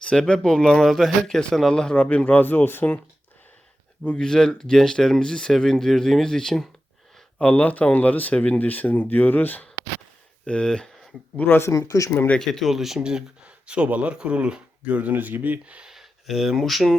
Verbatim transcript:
Sebep olanlarda herkesten Allah Rabbim razı olsun. Bu güzel gençlerimizi sevindirdiğimiz için Allah da onları sevindirsin diyoruz. Ee, burası kış memleketi olduğu için bizim sobalar kurulu gördüğünüz gibi. Ee, Muş'un